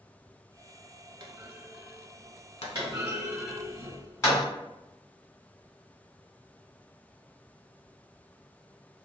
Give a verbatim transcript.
(no speech)